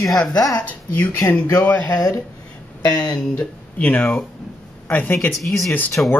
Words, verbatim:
you have that, you can go ahead and, you know, I think it's easiest to work